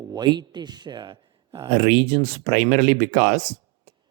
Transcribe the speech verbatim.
whitish uh, uh, regions, primarily because